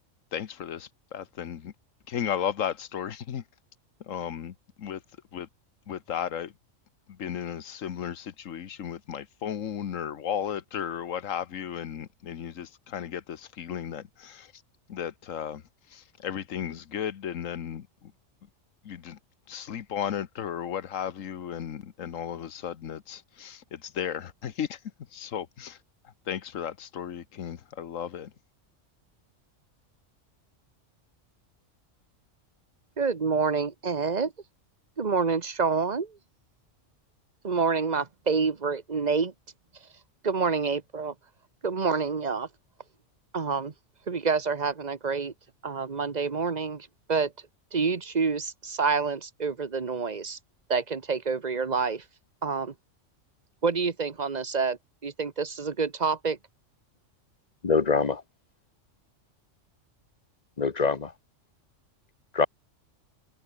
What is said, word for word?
Thanks for this, Beth and King. I love that story. um, with with with that, I've been in a similar situation with my phone or wallet or what have you, and and you just kind of get this feeling that that uh, everything's good, and then you just sleep on it or what have you, and and all of a sudden it's it's there, right? So thanks for that story, King. I love it. Good morning, Ed. Good morning, Sean. Good morning, my favorite Nate. Good morning, April. Good morning, y'all. Um, hope you guys are having a great uh, Monday morning. But do you choose silence over the noise that can take over your life? Um, what do you think on this, Ed? Do you think this is a good topic? No drama. No drama.